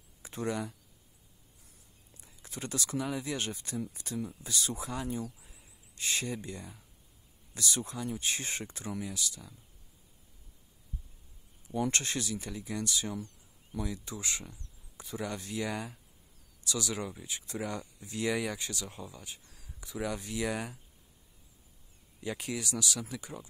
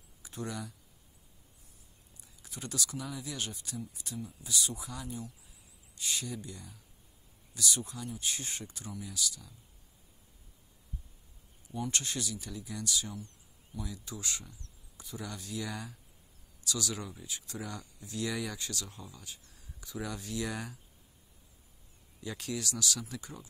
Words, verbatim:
które, które doskonale wie, że w tym, w tym wysłuchaniu siebie, wysłuchaniu ciszy, którą jestem, łączę się z inteligencją mojej duszy, która wie, co zrobić, która wie, jak się zachować, która wie, jaki jest następny krok